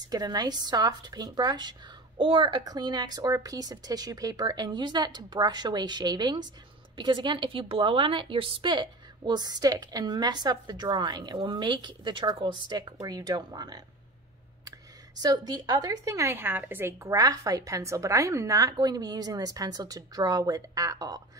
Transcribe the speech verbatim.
get a nice soft paintbrush or a Kleenex or a piece of tissue paper and use that to brush away shavings. Because again, if you blow on it, your spit will stick and mess up the drawing. It will make the charcoal stick where you don't want it. So the other thing I have is a graphite pencil, but I am not going to be using this pencil to draw with at all.